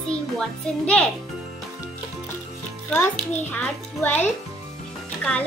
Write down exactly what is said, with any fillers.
see what's in there. First we have twelve color